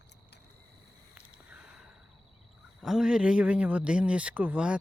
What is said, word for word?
Але рівень води низькуватий.